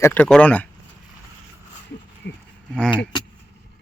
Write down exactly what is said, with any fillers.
একটা করো না। হ্যাঁ